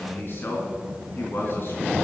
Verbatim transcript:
And he, so, he was a student.